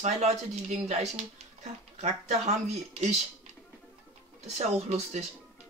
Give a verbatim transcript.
zwei Leute, die den gleichen Charakter haben wie ich. Das ist ja auch lustig.